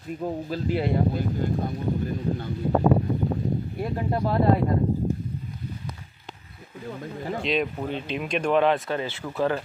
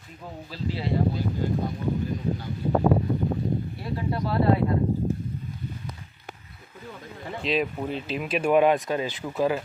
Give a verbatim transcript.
किसी को उगल दिया यहाँ पे एक घंटा बाद आए घर। ये पूरी टीम के द्वारा इसका रेस्क्यू कर